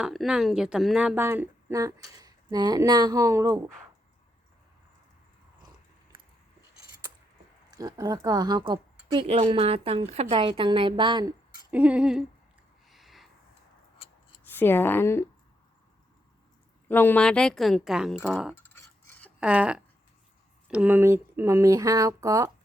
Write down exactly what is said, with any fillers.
นั่งอยู่ตำหน้าบ้านหน้าหน้าหน้าห้องลูกแล้วก็เขาก็ปิกลงมาตั้งขัดใดตั้งในบ้านเสียอันลงมาได้เกินกลางก็เอ่อมันมีมันมีห้าวเกาะ